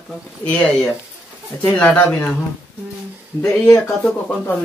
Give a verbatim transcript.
Iya iya. Aceh lada bina ho. De iya kato ko kon